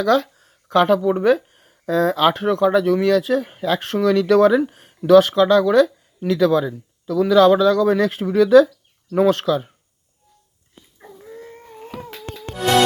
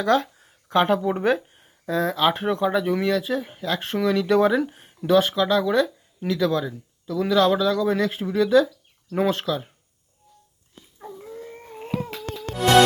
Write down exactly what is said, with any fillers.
টাকা কাঠা পড়বে। আঠেরো কাঠা জমি আছে, একসঙ্গে নিতে পারেন, দশ কাঠা করে নিতে পারেন। তো বন্ধুরা আবার দেখা হবে নেক্সট ভিডিওতে। নমস্কার।